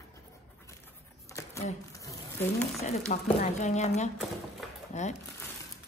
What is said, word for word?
Đây, kính sẽ được bọc như này cho anh em nhé. Đấy.